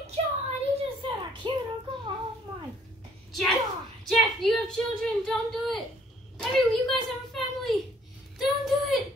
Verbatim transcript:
God, he just said I can't. Oh my Jeff, God. Jeff, you have children. Don't do it. I mean, you guys have a family. Don't do it.